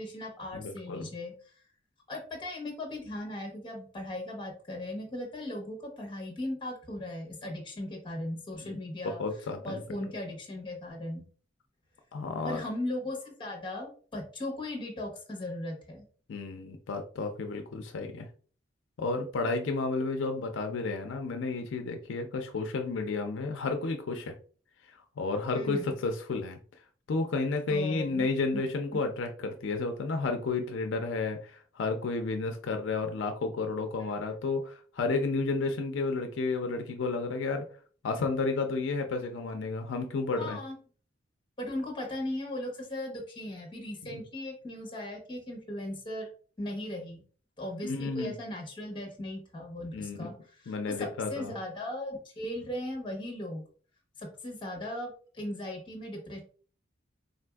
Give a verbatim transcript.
आप आर्ट से बिल्कुल। लीजिए। और पता है मेरे को अभी ध्यान आया क्योंकि आप पढ़ाई का बात कर रहे हैं, मेरे को लगता है लोगों का पढ़ाई भी इम्पैक्ट हो रहा है इस एडिक्शन के कारण, सोशल मीडिया बहुत ज़्यादा और फ़ोन इम्पैक्ट। के एडिक्शन के कारण। और हाँ। हम लोगों से ज़्यादा बच्चों को ही डिटॉक्स का ज़रूरत है। हम्म, बात तो आपकी बिल्कुल सही है। और पढ़ाई के मामले में जो आप बता भी रहे हैं ना, मैंने ये चीज़ देखी है कि सोशल मीडिया में हर कोई खुश है और हर कोई हुँ, सक्सेसफुल है। तो कहीं ना कहीं ये ओह! नई जनरेशन को अट्रैक्ट करती है। ऐसा होता है ना, हर कोई ट्रेडर है, हर कोई बिजनेस कर रहा है और लाखों करोड़ों कमा रहा है। तो हर एक न्यू जनरेशन के वो लड़के वो लड़की को लग रहा है कि यार आसान तरीका तो ये है पैसे कमाने का, हम क्यों पढ़ रहे हैं। हाँ, बट उनको पता नहीं है, वो लोग सबसे ज़्यादा दुखी हैं। अभी रिसेंटली एक न्यूज़ आया कि एक इन्फ्लुएंसर नहीं रही, तो ऑब्वियसली कोई हम्म। ऐसा नेचुरल डेथ नहीं था वो उसका। हम्म, तो मैंने देखा सबसे था। ज़्यादा झेल रहे हैं वही लोग, सबसे ज़्यादा एंग्ज़ायटी में डिप्रेशन